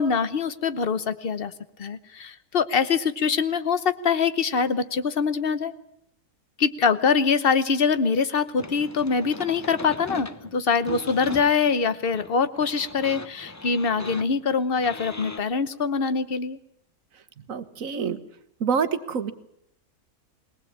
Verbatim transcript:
ना ही उस पे भरोसा किया जा सकता है। तो ऐसी सिचुएशन में हो सकता है कि शायद बच्चे को समझ में आ जाए कि अगर ये सारी चीज़ें अगर मेरे साथ होती तो मैं भी तो नहीं कर पाता ना, तो शायद वो सुधर जाए या फिर और कोशिश करे कि मैं आगे नहीं करूँगा या फिर अपने पेरेंट्स को मनाने के लिए। ओके, बहुत ही खूब